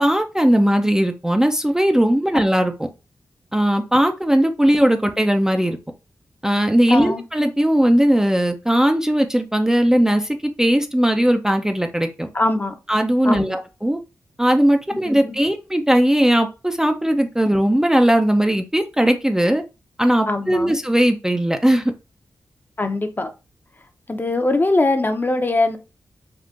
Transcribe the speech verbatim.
பார்க்க அந்த மாதிரி இருக்கும். ஆனா சுவை ரொம்ப நல்லாருக்கும். ஆ பார்க்க வந்து புளியோட கொட்டைகள் மாரி இருக்கும். ஆ இந்த ஆ. இலந்தை பழத்தையும் வந்து காஞ்சு வச்சிருப்பாங்க. இல்ல நசுக்கி பேஸ்ட் மாரி ஒரு பாக்கெட்ல கிடைக்கும். ஆமா, அதுவும் ஆமா. நல்லாருக்கும். அது மட்டும் இல்லாம இந்த ம். தேன் மிட்டாயே அப்ப சாப்பிடுறதுக்கு அது ரொம்ப நல்லா இருந்த மாரி இப்பயும் கிடைக்குது. ஆனா அப்ப ஆமா. இருந்த சுவை இப்ப இல்ல. கண்டிப்பா. அது ஒருவேள நம்மளுடைய